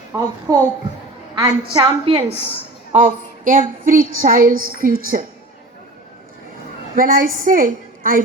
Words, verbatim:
of hope and champions of every child's future. When I say